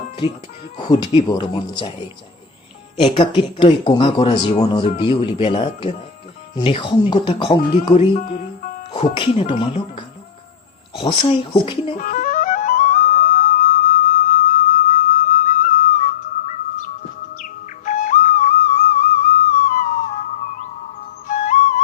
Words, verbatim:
মাতৃক সুধিবৰ মন যায়। একাকিত্বই কোঙা কৰা জীৱনৰ বিয়লি বেলাত নিসংগতাক সংগী কৰি সুখীনে তোমালোক? সঁচাই সুখীনে?